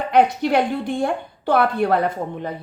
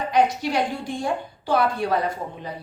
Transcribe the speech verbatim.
H की value दी है तो आप ये वाला फॉर्मूला